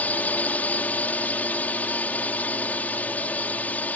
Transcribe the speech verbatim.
(no speech)